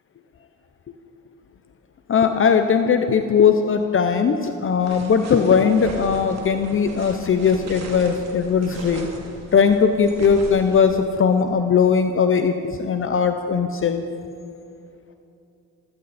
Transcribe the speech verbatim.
Uh, I attempted it was at times, uh, but the wind uh, can be a serious adverse, adversary, trying to keep your canvas from uh, blowing away its an art itself.